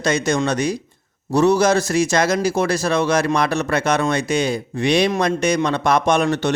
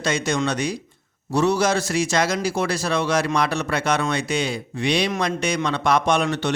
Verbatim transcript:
అయితే ఉన్నది. గురువుగారు శ్రీ చాగంటి కోటేశ్వరరావు గారి మాటల ప్రకారం అయితే వేం అంటే మన పాపాలను తొలి